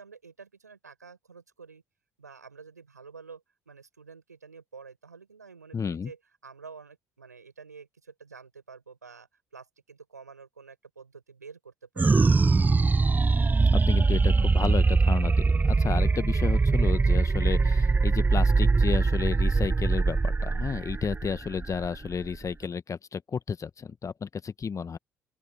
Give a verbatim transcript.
আমরা এটার পিছনে টাকা খরচ করি বা আমরা যদি ভালো, ভালো মানে স্টুডেন্টকে এটা নিয়ে পড়াই তাহলে কিন্তু আমি মনে করি হুম। যে আমরাও অনেক মানে এটা নিয়ে কিছু একটা জানতে পারবো বা প্লাস্টিক কিন্তু কমানোর কোনো একটা পদ্ধতি বের করতে পারবো। আপনি কিন্তু এটা খুব ভালো একটা ধারণা দিলেন। আচ্ছা আরেকটা বিষয় হচ্ছে হলো যে আসলে এই যে প্লাস্টিক যে আসলে রিসাইকেল এর ব্যাপারটা, হ্যাঁ? এইটাতে আসলে যারা আসলে রিসাইকেল এর কাজটা করতে চাচ্ছেন, তো আপনার কাছে কি মনে হয়?